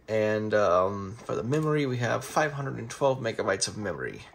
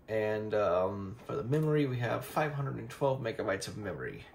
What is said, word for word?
And um, for the memory, we have five hundred twelve megabytes of memory.